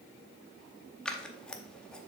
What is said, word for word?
(no speech)